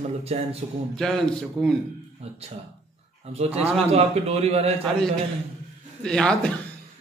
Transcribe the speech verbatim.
मतलब चैन सुकून चैन सुकून। अच्छा, हम सोचे इसमें तो आपकी डोरी वाला है, चैन तो है नहीं यहाँ तो